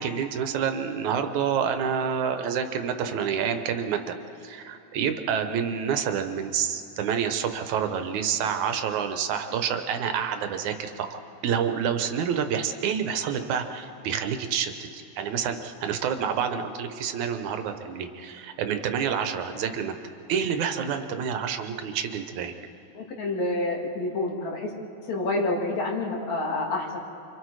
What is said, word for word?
إن أنتِ مثلًا النهارده أنا هاذاكر مادة فلانية أيًا كان المادة، يبقى من مثلًا من الس تمانية الصبح فرضًا للساعة عشرة للساعة حداشر أنا قاعدة باذاكر فقط، لو لو السيناريو ده بيحصل، إيه اللي بيحصل لِك بقى بيخلّيكِ تتشتتي؟ يعني مثلًا هنفترض مع بعض أنا قُلت لِك في سيناريو النهارده هتعمليه، من تمانية لعشرة هتذاكري مادة، إيه اللي بيحصل بقى من تمانية لعشرة ممكن يشد انتباهِك؟ ممكن ال التليفون، أنا باحس الموبايل لو بعيد عني هابقى أحسن.